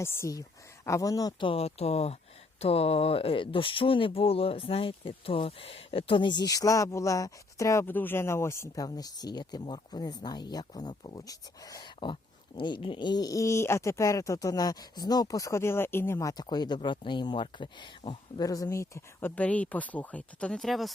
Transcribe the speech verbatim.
сію. А воно то, то, то дощу не було, знаєте, то, то не зійшла була. Треба буде вже на осінь, певно, сіяти моркву. Не знаю, як воно вийде. О. І, і, а тепер то, то на, знову посходила і нема такої добротної моркви. О, ви розумієте? От бери і послухайте. То не треба